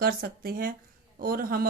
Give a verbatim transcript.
कर सकते हैं और हम